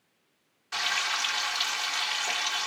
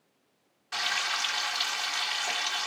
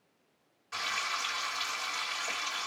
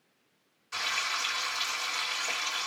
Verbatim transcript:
(no speech)